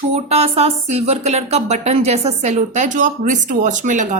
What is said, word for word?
छोटा सा silver colour का बटन जैसा सेल होता है जो आप रिस्ट वॉच में लगा